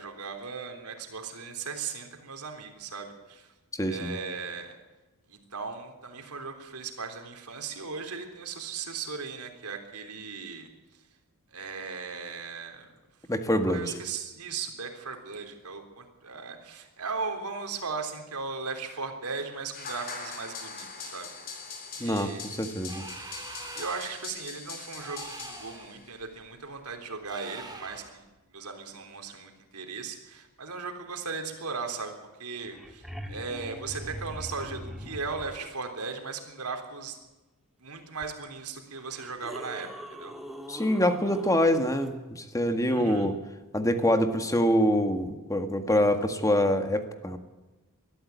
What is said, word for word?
Jogava no Xbox trezentos e sessenta com meus amigos, sabe? Sei, sim. É, então, também foi um jogo que fez parte da minha infância e hoje ele tem o seu sucessor aí, né? Que é aquele. É, Back four eu Blood. esqueci isso, Back four Blood, que é o, é, é o. Vamos falar assim, que é o Left four Dead, mas com gráficos mais bonitos, sabe? Não, com E certeza. eu acho que, tipo assim, ele não foi um jogo que jogou muito, eu ainda tenho muita vontade de jogar ele, por mais que meus amigos não mostrem muito interesse. Mas é um jogo que eu gostaria de explorar, sabe? Porque é, você tem aquela nostalgia do que é o Left four Dead, mas com gráficos muito mais bonitos do que você jogava na época, entendeu? Sim, gráficos atuais, né? Você tem ali Uhum. um adequado para o seu, para sua época.